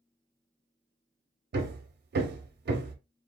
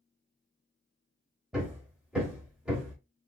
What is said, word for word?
(no speech)